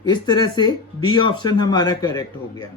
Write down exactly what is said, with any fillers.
इस तरह से बी ऑप्शन हमारा करेक्ट हो गया।